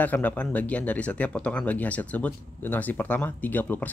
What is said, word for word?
akan mendapatkan bagian dari setiap potongan bagi hasil tersebut. Generasi pertama tiga puluh persen.